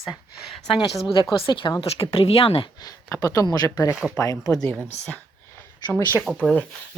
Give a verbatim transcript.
Все. Саня зараз буде косити, а воно трошки прив'яне, а потім, може, перекопаємо, подивимося, що ми ще купили.